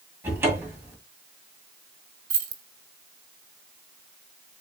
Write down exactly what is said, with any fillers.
(no speech)